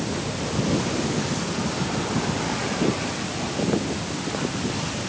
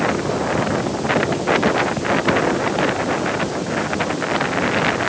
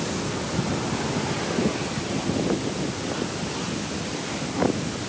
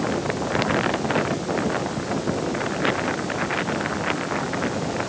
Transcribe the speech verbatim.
(no speech)